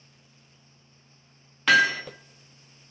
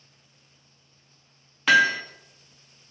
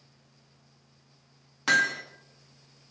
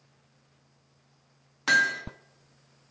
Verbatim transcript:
(no speech)